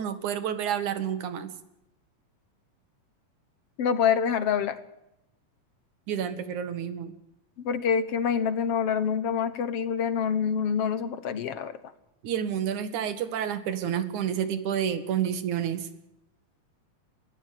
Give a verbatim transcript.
no poder volver a hablar nunca más. No poder dejar de hablar. Yo también prefiero lo mismo. Porque es que imagínate no hablar nunca más, qué horrible, no, no, no lo soportaría, la verdad. Y el mundo no está hecho para las personas con ese tipo de condiciones.